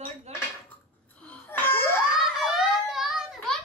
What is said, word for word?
Dur dur.